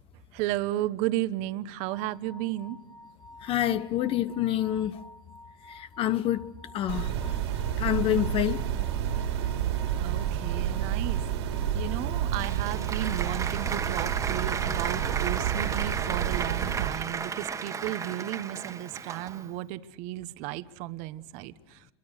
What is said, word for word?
Hello, good evening. How have you been? Hi, good evening. I'm good. Uh, I'm doing fine. Okay, nice. You know, I have been wanting to talk to you about O C D for a long time because people really misunderstand what it feels like from the inside.